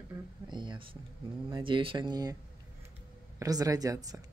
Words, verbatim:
Ясно. Ну, надеюсь, они разродятся.